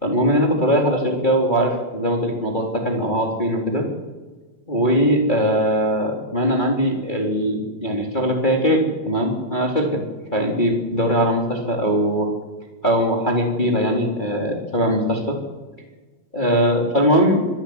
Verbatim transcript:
فالمهم إن أنا كنت رايح على شركة وعارف زي ما قلت لك موضوع السكن أو هقعد فين وكده. وكمان أنا عندي ال... يعني الشغل بتاعي غير تمام، أنا شركة. فأنت بتدوري على مستشفى أو أو حاجة كبيرة يعني آه، شبه مستشفى. آه، فالمهم